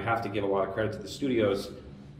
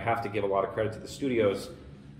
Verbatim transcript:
I have to give a lot of credit to the studios